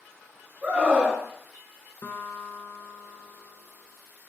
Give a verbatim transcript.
(no speech)